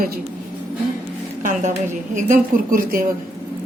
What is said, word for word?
भाजी, कांदा भाजी एकदम कुरकुरीत आहे बघा.